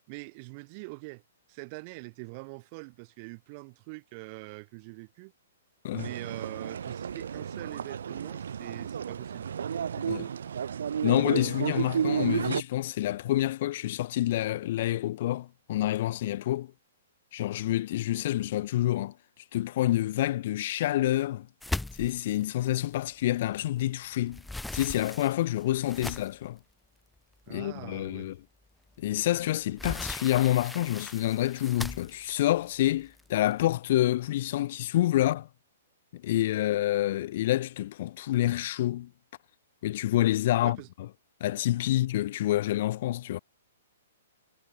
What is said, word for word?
Mais je me dis: «OK, cette année, elle était vraiment folle parce qu'il y a eu plein de trucs, heu, que j'ai vécu». Mais heu, de citer un seul événement, c'est c'est pas possible. Non, moi, des souvenirs marquants dans ma vie, je pense, c'est la première fois que je suis sorti de la- l'aéroport en arrivant à Singapour. Genre, je me, je, ça, je me souviens toujours, hein. Tu te prends une vague de chaleur. Tu sais, c'est une sensation particulière. T'as l'impression d'étouffer. Tu sais, c'est la première fois que je ressentais ça, tu vois. Et, Ah ouais. euh, et ça, tu vois, c'est particulièrement marquant. Je me souviendrai toujours, tu vois. Tu sors, tu sais, t'as la porte euh, coulissante qui s'ouvre, là. Et, euh, et là, tu te prends tout l'air chaud. Et tu vois les Ouais, arbres parce atypiques que tu vois jamais en France, tu vois.